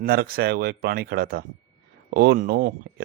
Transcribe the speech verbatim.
नरक से आया हुआ एक प्राणी खड़ा था। Oh no,